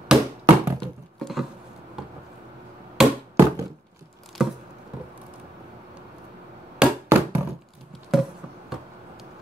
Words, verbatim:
(no speech)